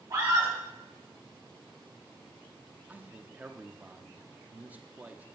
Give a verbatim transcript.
I think everybody in this place